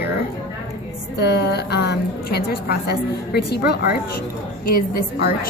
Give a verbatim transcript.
It's the um, transverse process. Vertebral arch is this arch